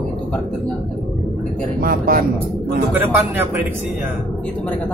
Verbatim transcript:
Itu karakternya, kriteria mapan. Untuk kedepannya prediksinya itu mereka